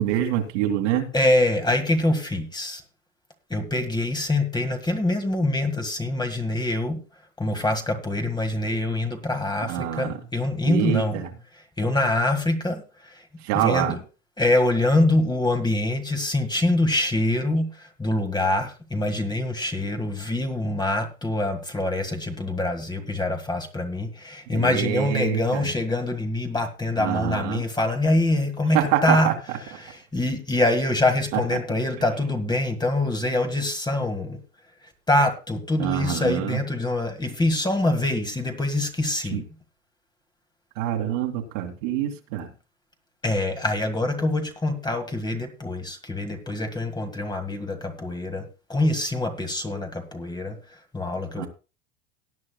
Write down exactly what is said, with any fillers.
mesmo aquilo, né? É, aí o que que eu fiz? Eu peguei e sentei naquele mesmo momento, assim, imaginei eu, como eu faço capoeira, imaginei eu indo para a África, Ah, eu indo não, eita, eu na África, já vendo, lá. é, olhando o ambiente, sentindo o cheiro do lugar, imaginei um cheiro, vi o mato, a floresta tipo do Brasil, que já era fácil para mim, imaginei um negão Eita. chegando em mim, batendo a mão na minha e Aham. falando, e aí, como é que tá? E, e aí eu já respondendo para ele, tá tudo bem, então eu usei audição, tato, tudo isso aí Aham. dentro de uma... E fiz só uma vez e depois esqueci. Que- Caramba, cara, que isso, cara? É, aí agora que eu vou te contar o que veio depois. O que veio depois é que eu encontrei um amigo da capoeira, conheci uma pessoa na capoeira, numa aula que eu